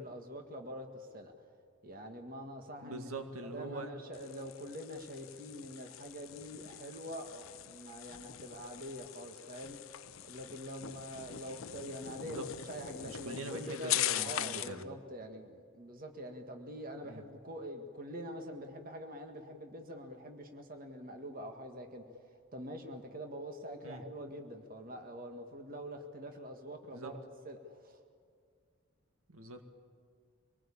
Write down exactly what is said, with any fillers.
الأذواق لبارة السلع، يعني بمعنى صح بالظبط اللي هو لو كلنا شايفين ان الحاجة دي حلوة يعني هتبقى عادية خالص، فاهم؟ لكن لما لو يعني عادية مش أي حاجة مش كلنا بنحب بالظبط يعني بالظبط يعني طب ليه انا بحب كلنا مثلا بنحب حاجة معينة، بنحب البيتزا ما بنحبش مثلا المقلوبة او حاجة زي كده، طب ماشي ما انت كده بوظت أكلة حلوة جدا، فلا هو المفروض لولا اختلاف الأذواق لبارة السلع بالظبط.